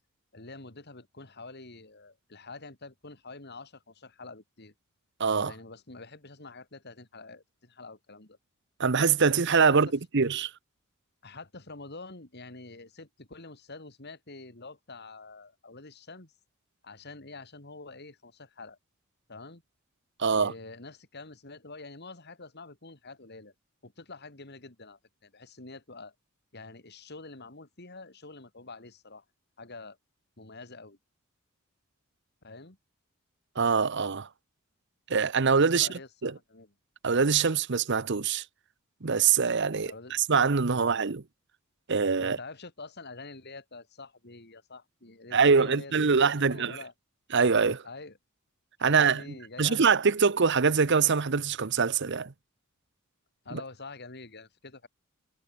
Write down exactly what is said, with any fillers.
اللي هي مدتها بتكون حوالي آه، الحلقات يعني بتاعتها بتكون حوالي من عشرة ل خمستاشر حلقه بكتير. اه، يعني بس ما بحبش اسمع حاجات اللي هي تلاتين حلقات ثلاثين حلقه والكلام ده. انا بحس تلاتين حلقة حتى برضو في كتير. حتى في رمضان يعني سبت كل المسلسلات وسمعت اللي هو بتاع اولاد الشمس. عشان ايه؟ عشان هو ايه خمستاشر حلقه. تمام. اه، إيه نفس الكلام سمعت بقى، يعني معظم الحاجات اللي بسمعها بتكون حاجات قليله وبتطلع حاجات جميله جدا على فكره. يعني بحس ان هي تبقى يعني الشغل اللي معمول فيها شغل متعوب عليه الصراحه. حاجه مميزه قوي. فاهم؟ اه، اه. آه، انا اولاد بس الشمس، فهي الصراحه جميله. اولاد الشمس ما سمعتوش، بس آه، يعني أولاد- اسمع عنه ان هو حلو. انت آه. عارف شفت اصلا الاغاني اللي هي بتاعت صاحبي يا صاحبي الاغنيه ايوه، اللي انت هي اللي دي لوحدك اصلا ده. معموله. ايوه، ايوه. ايوه. الاغنيه انا دي جايه. بشوفه على التيك توك وحاجات زي كده، بس انا ما حضرتش كمسلسل يعني. اه لا هو صراحه جميل، يعني فكرته حلوة.